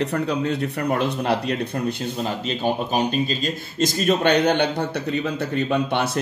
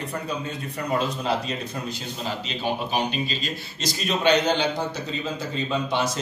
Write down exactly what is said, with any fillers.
Different companies different models बनाती है, different machines बनाती है अकाउंटिंग के लिए। इसकी जो प्राइस है लगभग तकरीबन तकरीबन पाँच से